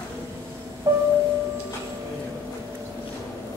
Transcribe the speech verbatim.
(no speech)